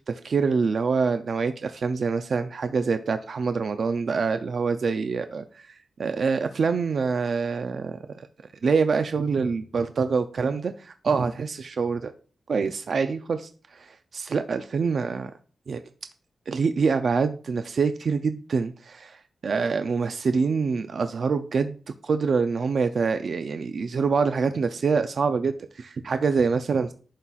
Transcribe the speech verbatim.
التفكير اللي هو نوعية الأفلام زي مثلا حاجة زي بتاعت محمد رمضان بقى، اللي هو زي آه، آه، أفلام آه، اللي هي بقى شغل البلطجة والكلام ده. اه هتحس الشعور ده كويس عادي خالص. بس لأ الفيلم آه، يعني ليه ليه أبعاد نفسية كتير جدا. آه، ممثلين أظهروا بجد قدرة إن هم يت... يعني يظهروا بعض الحاجات النفسية صعبة جدا. حاجة زي مثلا